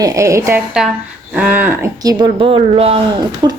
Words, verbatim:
এটা একটা কি বলবো লং কুর্তি